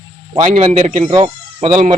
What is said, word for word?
வாங்கி வந்திருக்கின்றோம். முதல் முறை